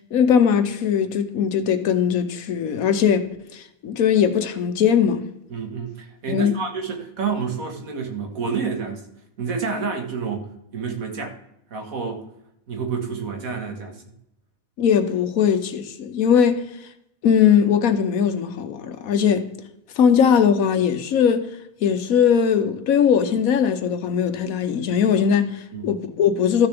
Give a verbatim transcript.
因为爸妈去就你就得跟着去，而且就是也不常见嘛。嗯嗯，哎，那说到就是刚刚我们说是那个什么国内的假期，你在加拿大这种有没有什么假？然后你会不会出去玩加拿大的假期？也不会，其实因为，嗯，我感觉没有什么好玩儿的，而且放假的话也是也是对于我现在来说的话没有太大影响，因为我现在我不我不是说